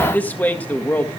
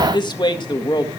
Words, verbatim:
this way to the world